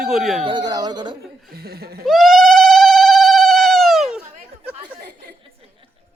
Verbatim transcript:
করি আমি আবার করো